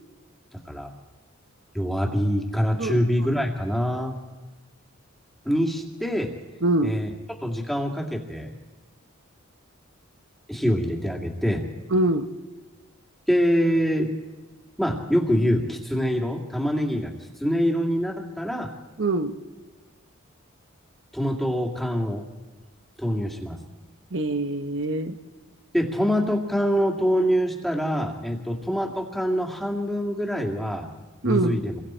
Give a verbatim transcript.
だから、弱火から中火ぐらいかな、にして、うん、えー、ちょっと時間をかけて、火を入れてあげて、うん、で、まあ、よく言うきつね色、玉ねぎがきつね色になったら、うん、トマト缶を投入します。へー。で、トマト缶を投入したら、えっと、トマト缶の半分ぐらいは水入れます。